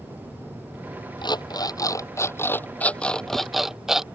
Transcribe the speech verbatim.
(no speech)